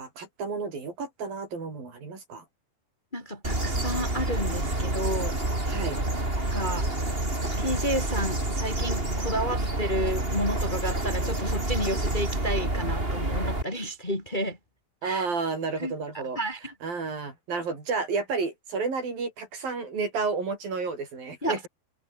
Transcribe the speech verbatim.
買ったもので良かったなと思うものありますか？なんかたくさんあるんですけど、はい。なんか ティージェー さん最近こだわってるものとかがあったらちょっとそっちに寄せていきたいかなとも思ったりしていて。ああ、なるほどなるほど。はい。ああ、なるほど。じゃあ、やっぱりそれなりにたくさんネタをお持ちのようですね。いや、